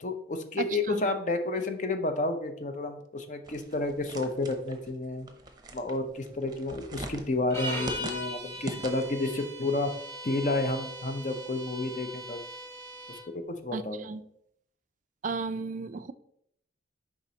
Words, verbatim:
तो उसके लिए अच्छा। कुछ आप डेकोरेशन के लिए बताओगे कि मतलब उसमें किस तरह के सोफे रखने चाहिए और किस तरह की वो- उसकी दीवारें होनी चाहिए, मतलब किस कलर की, जिससे पूरा फील आए हम हम जब कोई मूवी देखें तब। उसके लिए कुछ बताओ। अच्छा। अम